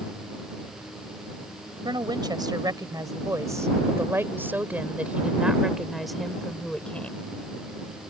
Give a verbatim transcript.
Colonel Winchester recognized the voice, but the light was so dim that he did not recognize him from whom it came.